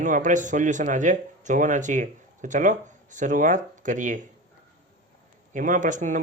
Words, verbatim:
એનું આપણે સોલ્યુશન આજે જોવાના છીએ। તો ચલો શરૂઆત કરીએ। એમાં પ્રશ્ન